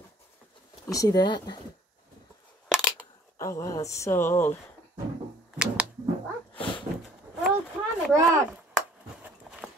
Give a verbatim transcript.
You see that? Oh wow, that's so old. What? Old comic. Frog.